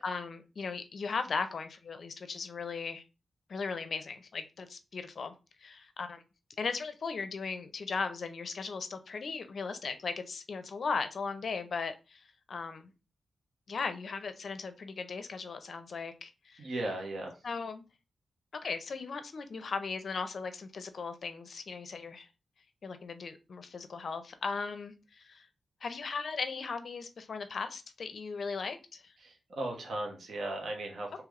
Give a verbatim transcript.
Um, you know, y you have that going for you at least, which is really, really, really amazing. Like, that's beautiful. Um, and it's really cool you're doing two jobs and your schedule is still pretty realistic. Like, it's you know, it's a lot, it's a long day, but, um, yeah, you have it set into a pretty good day schedule, it sounds like. Yeah, yeah. So, okay, so you want some, like, new hobbies and then also, like, some physical things. You know, you said you're you're looking to do more physical health. Um, have you had any hobbies before in the past that you really liked? Oh, tons. Yeah. I mean, how Oh, far